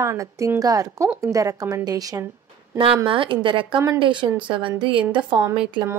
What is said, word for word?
ஆன திங்காக இருக்கும் இந்த ரெக்கமெண்டேஷன். நாம் இந்த ரெக்கமெண்டேஷன்ஸை வந்து எந்த ஃபார்மேட்டில்